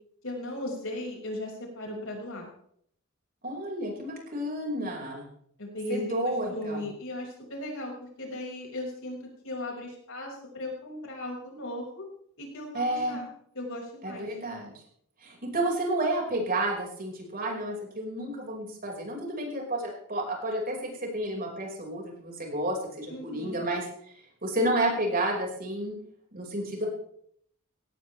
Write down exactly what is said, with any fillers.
Que eu não usei, eu já separo para doar. Olha, que bacana. Eu peguei Você esse doa costume então? e eu acho super legal, porque daí eu sinto que eu abro espaço para eu comprar algo novo e que eu vou É, usar, que eu goste é mais. verdade. Então você não é apegada, assim, tipo: "Ai não, essa aqui eu nunca vou me desfazer". Não, tudo bem que pode po pode até ser que você tenha ali uma peça ou outra que você gosta, que seja Uhum. coringa, mas você não é apegada, assim, no sentido